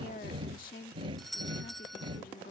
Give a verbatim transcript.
Querer and shame it and have people put you